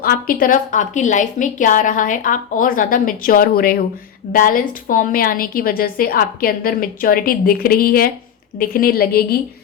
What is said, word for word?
आपकी तरफ आपकी लाइफ में क्या आ रहा है, आप और ज़्यादा मैच्योर हो रहे हो। बैलेंस्ड फॉर्म में आने की वजह से आपके अंदर मैच्योरिटी दिख रही है, दिखने लगेगी।